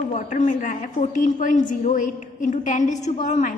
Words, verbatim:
water मिल रहा है fourteen point zero eight into ten raise to power minus